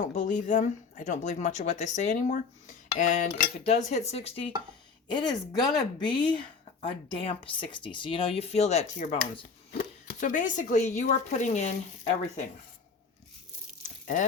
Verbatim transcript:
don't believe them. I don't believe much of what they say anymore. And if it does hit sixty, it is gonna be a damp sixty. So, you know, you feel that to your bones. So basically, you are putting in everything.